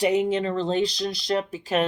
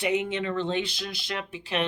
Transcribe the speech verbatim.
staying in a relationship because